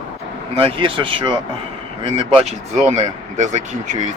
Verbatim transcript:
Найгірше, що він не бачить зони, де закінчується